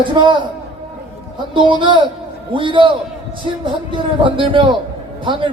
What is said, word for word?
하지만 한동훈은 오히려 친한계를 만들며 당을